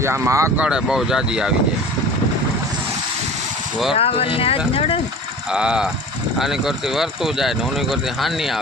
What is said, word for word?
આમાં આકડે બહુ જાજી આવી જાય. હા આની કરતી વર્તું જાય ને ઓની કરતી હાની આવે.